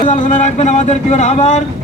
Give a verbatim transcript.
আলোচনা রাখবেন আমাদের প্রিয় রাহবার